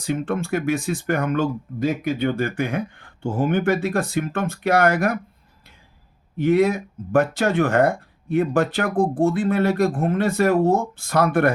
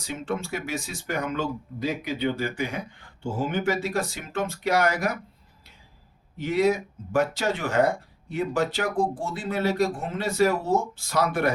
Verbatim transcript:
Symptoms के basis पे हम लोग देख के जो देते हैं, तो होम्योपैथी का सिम्टम्स क्या आएगा, ये बच्चा जो है, ये बच्चा को गोदी में लेके घूमने से वो शांत रहे।